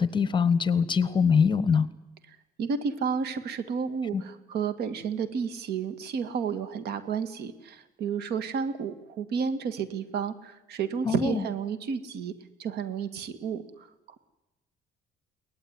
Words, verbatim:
的地方就几乎没有呢？一个地方是不是多雾和本身的地形、气候有很大关系。比如说山谷、湖边这些地方，水中气很哦，容易聚集，就很容易起雾。